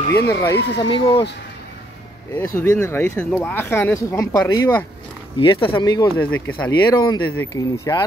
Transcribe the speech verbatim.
Bienes raíces, amigos, esos bienes raíces no bajan, esos van para arriba. Y estas, amigos, desde que salieron, desde que iniciaron